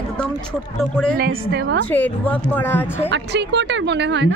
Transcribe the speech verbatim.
একদম ছোট্ট করে লেস দেওয়া থ্রেড ওয়ার্ক করা আছে আর থ্রি কোয়ার্টার মনে হয় না